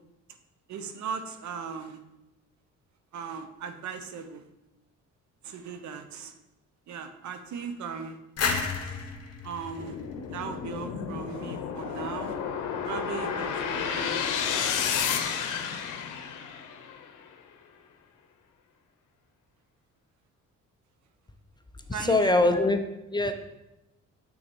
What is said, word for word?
it's not um, um, advisable to do that. Yeah, I think um, um, that will be all from me for now. Probably you can- can you Sorry, I hear was me? yeah.